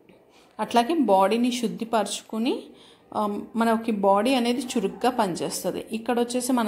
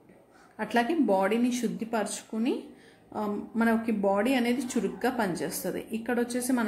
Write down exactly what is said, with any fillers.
అట్లాగే బాడీని శుద్ధిపరచుకుని మనకి బాడీ అనేది చురుగ్గా పనిచేస్తుంది. ఇక్కడ వచ్చేసి మన